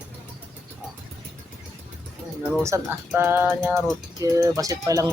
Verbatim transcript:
Nanusan ah ta nya root ke basit pa lang